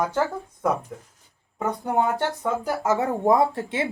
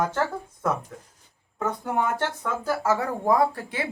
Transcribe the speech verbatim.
वाचक शब्द। प्रश्नवाचक शब्द अगर वाक्य के